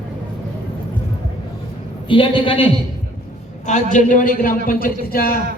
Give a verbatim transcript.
या ठिकाणी आज झेंडेवाडी ग्रामपंचायतीच्या